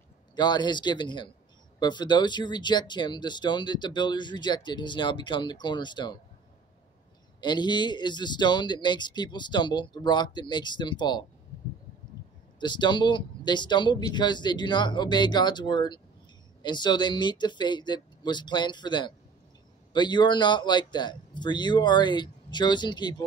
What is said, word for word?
God has given him. But for those who reject him, the stone that the builders rejected has now become the cornerstone. And he is the stone that makes people stumble, the rock that makes them fall. The stumble, they stumble because they do not obey God's word, and so they meet the fate that was planned for them. But you are not like that, for you are a chosen people,